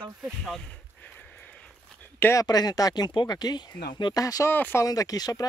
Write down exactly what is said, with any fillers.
tava fechado. Quer apresentar aqui um pouco aqui? Não. Eu tava só falando aqui, só pra